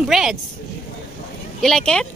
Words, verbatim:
breads. You like it?